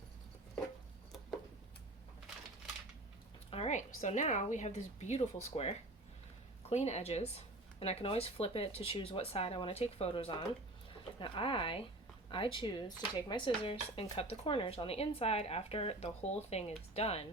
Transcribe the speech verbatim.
Alright, so now we have this beautiful square, clean edges, and I can always flip it to choose what side I want to take photos on. Now I, I choose to take my scissors and cut the corners on the inside after the whole thing is done.